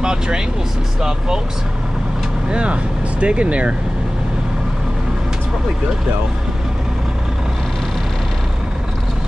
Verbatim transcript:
About your angles and stuff, folks. Yeah, it's digging there. It's probably good though.